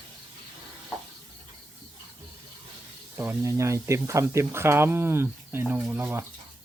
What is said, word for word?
ตอนใหญ่ๆเต็มคำเต็มคำไอ้หนูแล้ววะ